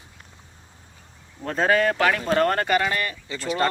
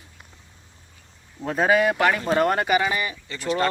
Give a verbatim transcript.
વધારે પાણી ભરાવાના કારણે છોડવા